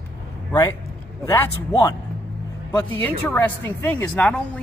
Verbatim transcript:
right? That's one. But the interesting thing is not only